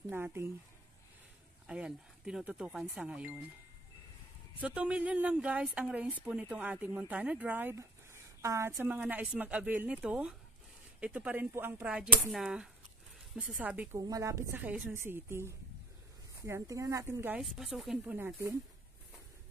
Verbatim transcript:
nating ayan, tinututukan sa ngayon. So two million lang guys ang range po nitong ating Montana Drive. At sa mga nais mag-avail nito, ito pa rin po ang project na masasabi kong malapit sa Quezon City. Yan, tingnan natin guys, pasukin po natin.